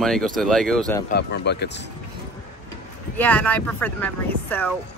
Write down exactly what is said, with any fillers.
Money goes to the Legos and popcorn buckets. Yeah, and I prefer the memories, so